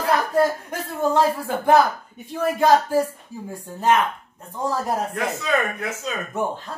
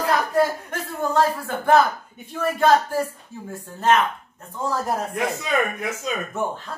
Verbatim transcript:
out there, this is what life is about. If you ain't got this, you missing out. That's all I gotta say. Yes, sir. Yes, sir. Bro, how